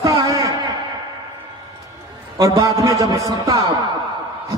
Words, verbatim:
है और बाद में जब सत्ता